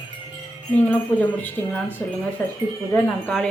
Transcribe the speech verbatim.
நீங்களும் பூஜை முடிச்சிட்டிங்களான்னு சொல்லுங்கள். சஷ்டி பூஜை நான் காலை